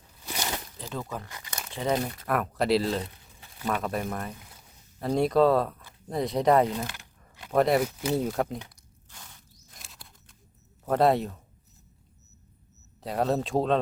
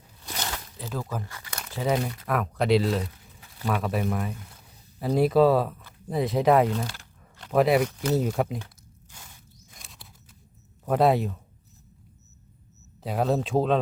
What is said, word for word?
เดี๋ยวดูก่อนใช้ได้ไหมอ้าวกระเด็นเลยมากับใบไม้อันนี้ก็น่าจะใช้ได้อยู่นะพอได้ไปที่นี่อยู่ครับนี่พอได้อยู่แต่ก็เริ่มชุแล้ว